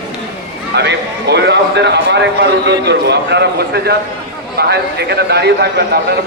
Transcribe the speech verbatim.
আমি অভিভাবকদের আবার একবার অনুরোধ করবো, আপনারা বসে যান, এখানে দাঁড়িয়ে থাকবেন না, আপনারা